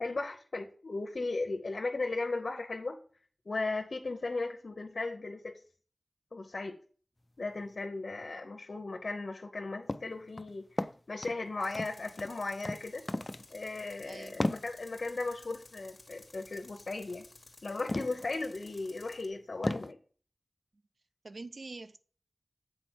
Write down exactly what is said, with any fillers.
البحر حلو، وفي ال- الأماكن اللي جنب البحر حلوة. وفي تمثال هناك اسمه تمثال ديليسيبس في بورسعيد. ده تمثال آه، مشهور، ومكان مشهور كانوا مثلوا فيه مشاهد معينة في أفلام معينة كده. آه، ايوه. المكان المكان ده مشهور في في, في بورسعيد يعني. لو رحتي بورسعيد روحي روحي تصوري هناك. طب انتي